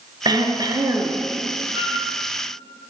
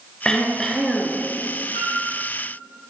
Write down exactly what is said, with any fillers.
(no speech)